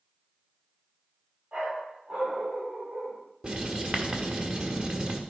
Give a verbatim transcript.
(no speech)